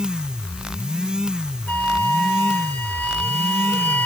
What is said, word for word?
(no speech)